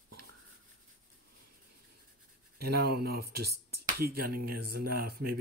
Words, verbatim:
And I don't know if just heat gunning is enough. Maybe